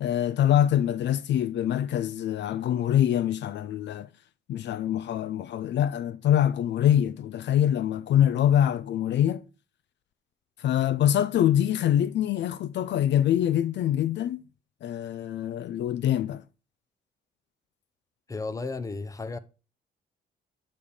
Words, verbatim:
آه، طلعت من مدرستي بمركز على الجمهورية، مش على ال مش على المحا... المحا... لا، أنا طالع على الجمهورية. أنت متخيل لما أكون الرابع على الجمهورية؟ فبسطت، ودي خلتني آخد طاقة إيجابية جدا جدا آه، لقدام بقى. هي والله يعني حاجة